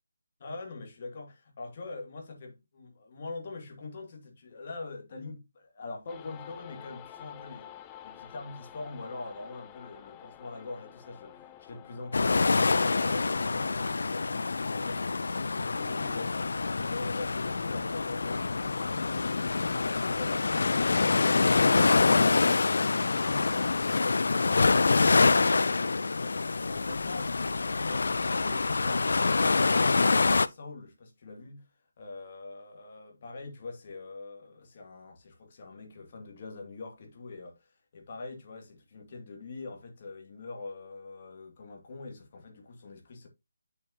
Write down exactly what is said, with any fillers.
Ah non, mais je suis d'accord. Alors, tu vois, moi, ça fait m- moins longtemps, mais je suis content. Tu sais, tu- là, euh, ta ligne. Alors, pas pour le piano, mais quand même, tu sens un peu les, les petites larmes qui se forment, ou alors euh, vraiment un peu le, le pansement à la gorge et tout ça. Je, je l'ai de plus en plus. Honnêtement, Saul, je sais pas si tu l'as vu. Euh, pareil, tu vois, c'est euh, c'est un, c'est, je crois que c'est un mec fan de jazz à New York et tout. Et, euh, et pareil, tu vois, c'est toute une quête de lui. En fait, euh, il meurt euh, comme un con. Et sauf qu'en fait, du coup, son esprit se